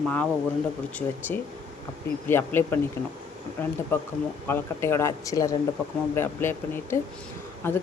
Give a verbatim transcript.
மாவை உருண்டை பிடிச்சி வச்சு அப்படி இப்படி அப்ளை பண்ணிக்கணும். ரெண்டு பக்கமும் கொழுக்கட்டையோட அச்சில் ரெண்டு பக்கமும் அப்படி அப்ளை பண்ணிவிட்டு அதுக்கு